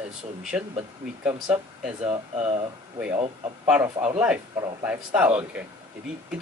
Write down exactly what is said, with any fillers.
a solution, but we comes up as a, a way of a part of our life, part of lifestyle. Okay. Jadi itu